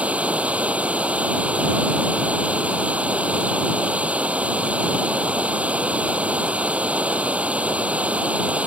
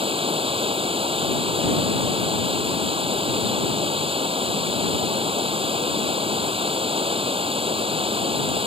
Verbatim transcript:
(no speech)